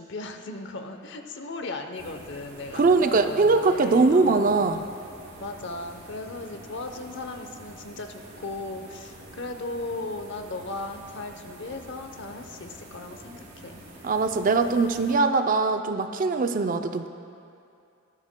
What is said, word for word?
준비하는 건 스몰이 아니거든. 내가. 그러니까 생각할 게 너무 많아. 맞아. 그래서 이제 도와준 사람 있으면 진짜 좋고, 그래도 난 너가 잘 준비해서 잘 할 수 있을 거라고 생각해. 알았어. 내가 좀 준비하다가 좀 막히는 거 있으면 너한테 또